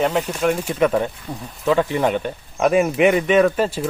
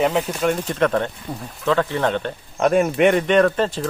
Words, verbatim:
ಎಮ್ಮೆ ಕಿತ್ಕೊಳ್ಳಿ ಕಿತ್ಕೋತಾರೆ, ತೋಟ ಕ್ಲೀನ್ ಆಗುತ್ತೆ. ಅದೇನು ಬೇರೆ ಇದ್ದೇ ಇರುತ್ತೆ ಚಿಗುರು